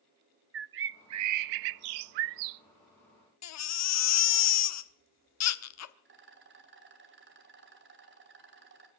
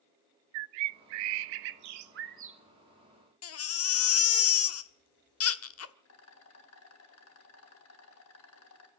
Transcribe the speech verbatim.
(no speech)